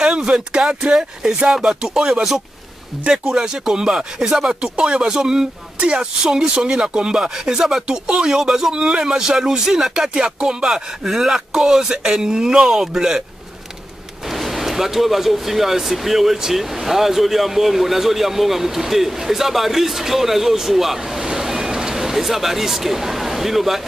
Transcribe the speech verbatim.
M vingt-quatre eza batu oyo bazo décourager combat eza batu oyo bazo tia songi songi na combat eza batu oyo bazo même jalousie na kati ya combat. La cause est noble. Batu oyo bazo finga Cyprien Wechi azoli ya mbongo nazoli ya mbongo mutute eza ba risque oyo nazo zuwa eza ba risque bino ba